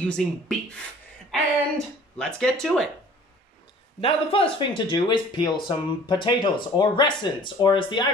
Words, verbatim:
using beef. And let's get to it. Now the first thing to do is peel some potatoes, or raisins, or as the